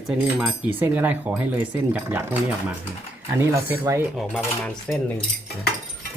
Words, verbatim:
เส้นนี้ออกมากี่เส้นก็ได้ขอให้เลยเส้นหยักๆพวกนี้ออกมาอันนี้เราเซตไว้ออกมาประมาณเส้นหนึ่ง